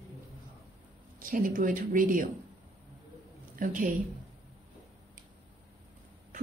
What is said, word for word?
Calibrate radio. Okay.